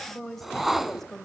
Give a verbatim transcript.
Boys